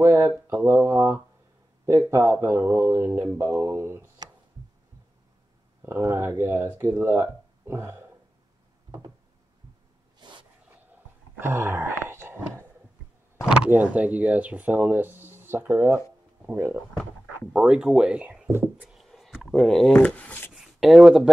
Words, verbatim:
Whip, aloha, Big Papa, and rolling in them bones. Alright guys, good luck. Alright. Again, thank you guys for filling this sucker up. We're gonna break away. We're gonna end, end with a